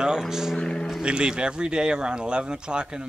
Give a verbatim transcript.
They leave every day around eleven o'clock in the